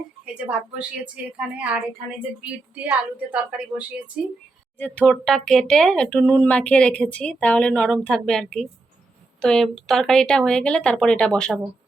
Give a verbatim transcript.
এই যে ভাত বসিয়েছি এখানে, আর এখানে যে বিট দিয়ে আলুতে তরকারি বসিয়েছি। যে থোড়টা কেটে একটু নুন মাখিয়ে রেখেছি, তাহলে নরম থাকবে আর কি। তো তরকারিটা হয়ে গেলে তারপর এটা বসাবো।